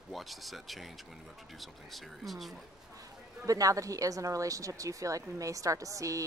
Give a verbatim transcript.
watch the set change when you have to do something serious. Mm-hmm. Is fun. But now that he is in a relationship, do you feel like we may start to see